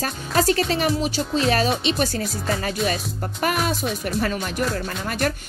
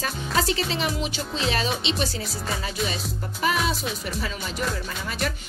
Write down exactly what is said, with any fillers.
Así que tengan mucho cuidado y pues si necesitan la ayuda de sus papás o de su hermano mayor o hermana mayor,